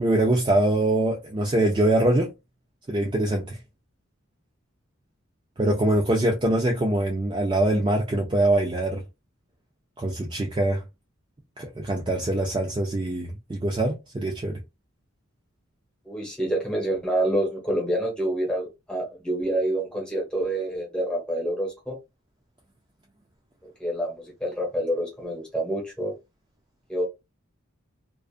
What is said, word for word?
Me hubiera gustado, no sé, Joey Arroyo, sería interesante. Pero como en un concierto, no sé, como en al lado del mar, que no pueda bailar con su chica, ca- cantarse las salsas y, y gozar, sería chévere. Uy, sí, ya que menciona a los colombianos, yo hubiera, ah, yo hubiera ido a un concierto de, de Rafael Orozco, porque la música del Rafael Orozco me gusta mucho. Yo,